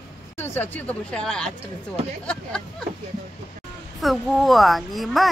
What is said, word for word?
这小舅这么帅了，还吃得做的。四姑，你慢。